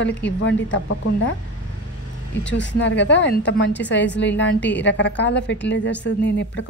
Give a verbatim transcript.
వాళ్ళకి ఇవ్వండి తప్పకుండా. ఇది చూస్తున్నారు కదా ఎంత మంచి సైజులో ఇలాంటి రకరకాల ఫెర్టిలైజర్స్ నేను ఎప్పటికప్పుడు